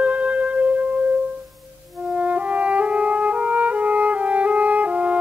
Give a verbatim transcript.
(no speech)